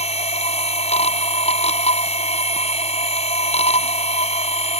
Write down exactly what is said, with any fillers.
(no speech)